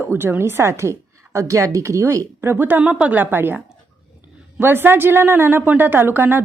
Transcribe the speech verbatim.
ઉજવણી સાથે અગિયાર દીકરીઓએ પ્રભુતામાં પગલાં પાડ્યા। વલસાડ જિલ્લાના નાના પોંઢા તાલુકાના